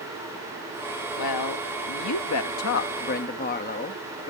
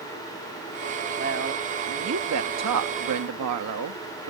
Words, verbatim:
Now, you better talk, Brenda Barlow.